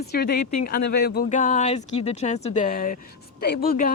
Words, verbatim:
You're dating unavailable guys, give the chance to the stable guy.